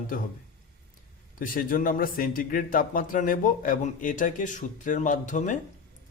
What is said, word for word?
জানতে হবে। তো সেই জন্য আমরা সেন্টিগ্রেড তাপমাত্রা নেব এবং এটাকে সূত্রের মাধ্যমে